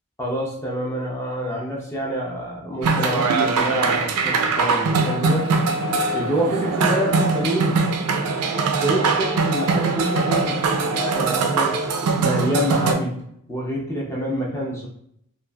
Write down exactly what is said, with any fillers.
خلاص تمام. انا أنا عن نفسي يعني آه، ممكن اعلم ده على الشركة اللي هو فكره ان انا التمرين وغير كده كمان مكان